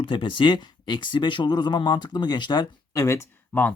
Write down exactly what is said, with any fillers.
tepesi eksi beş olur. O zaman mantıklı mı gençler? Evet, mantıklı.